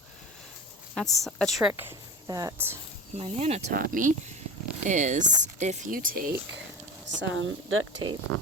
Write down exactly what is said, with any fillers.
That's a trick that my Nana taught me, is if you take some duct tape